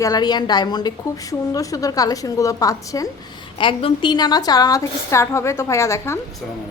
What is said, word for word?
Gallery and ডায়মন্ডে খুব সুন্দর সুন্দর কালেকশনগুলো পাচ্ছেন। একদম তিন আনা চার আনা থেকে স্টার্ট হবে। তো ভাইয়া দেখান।